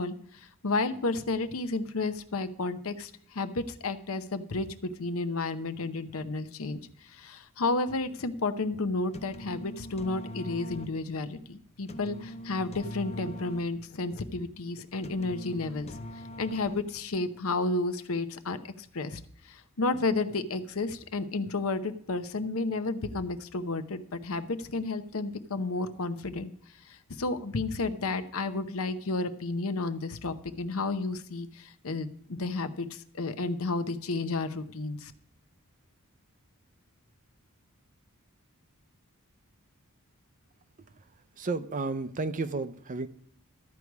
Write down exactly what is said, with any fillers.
While personality is influenced by context, habits act as the bridge between environment and internal change. However, it's important to note that habits do not erase individuality. People have different temperaments, sensitivities, and energy levels, and habits shape how those traits are expressed, not whether they exist. An introverted person may never become extroverted, but habits can help them become more confident. So, being said that, I would like your opinion on this topic and how you see uh, the habits uh, and how they change our routines. So, um, thank you for having